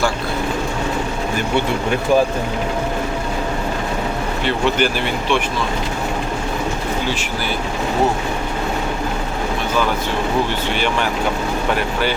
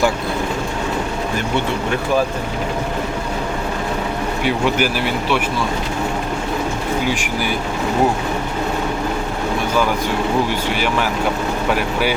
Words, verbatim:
Так, не буду брехати. Півгодини він точно включений був. Ми зараз цю вулицю Яменка перепригуємо.